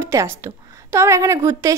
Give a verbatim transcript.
ঘুরতে আসতো। তো আমরা এখানে ঘুরতে